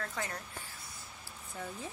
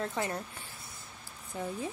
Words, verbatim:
recliner. So yeah.